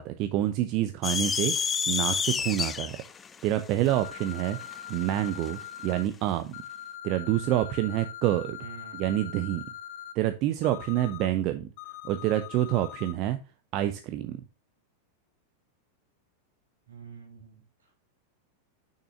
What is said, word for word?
कि कौन सी चीज़ खाने से नाक से खून आता है। तेरा पहला ऑप्शन है मैंगो यानी आम। तेरा दूसरा ऑप्शन है कर्ड यानी दही। तेरा तीसरा ऑप्शन है बैंगन और तेरा चौथा ऑप्शन है आइसक्रीम।